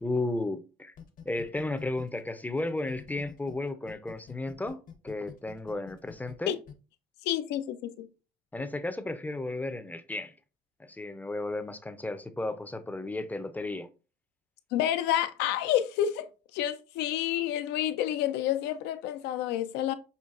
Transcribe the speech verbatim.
Uh, eh, tengo una pregunta acá. Si vuelvo en el tiempo, vuelvo con el conocimiento que tengo en el presente. Sí, sí, sí, sí, sí, sí. En este caso prefiero volver en el tiempo. Así me voy a volver más canchero. Así puedo apostar por el billete de lotería. ¿Verdad? Ay, yo sí, es muy inteligente. Yo siempre he pensado eso. La